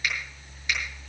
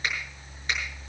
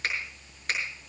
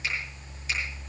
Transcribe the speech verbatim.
(no speech)